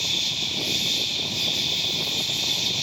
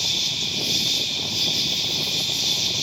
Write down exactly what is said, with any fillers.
(no speech)